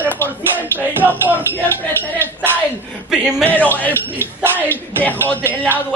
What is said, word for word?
por siempre, no por siempre ser style. Primero el freestyle, dejo de lado